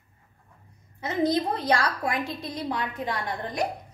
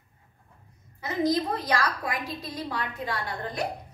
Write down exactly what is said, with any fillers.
ಅಂದ್ರೆ ನೀವು ಯಾವ ಕ್ವಾಂಟಿಟಿಲಿ ಮಾಡ್ತೀರಾ ಅನ್ನೋದ್ರಲ್ಲಿ